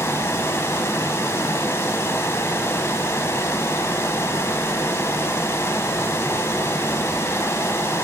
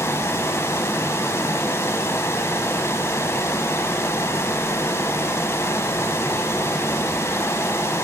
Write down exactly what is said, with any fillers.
(no speech)